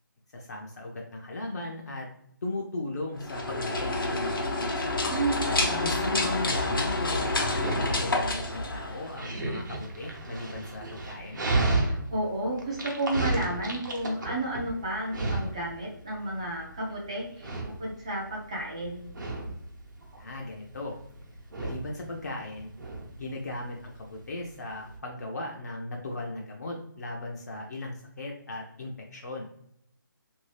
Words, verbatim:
Sasama sa ugat ng halaman at tumutulong sa pagtitibay ng mga pusa. Gusto mo bang malaman kung paano ginagawa ng mga tao ang mga kamote maliban sa pagkain? Oo, gusto kong malaman kung ano-ano pa ang ibang gamit ng mga kamote bukod sa pagkain. Ah, ganito. Maliban sa pagkain, ginagamit ang kabute sa paggawa ng natural na gamot laban sa ilang sakit at impeksyon.